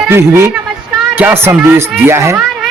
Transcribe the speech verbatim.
क्या संदेश दिया है